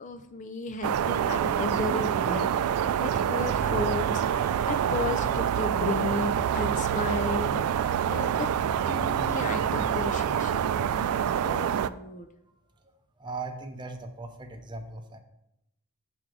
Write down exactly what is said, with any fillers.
Of me has been a library reader. It felt poems. I paused to breathe and smile like a tiny act of appreciation. What about your mood? Uh, I think that's the perfect example of an